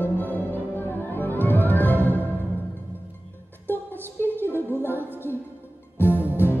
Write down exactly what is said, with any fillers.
Кто от шпильки до булавки